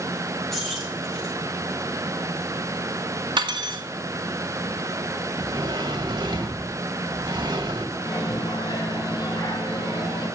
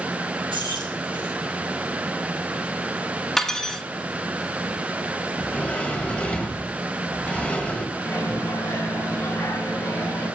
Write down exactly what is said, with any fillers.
(no speech)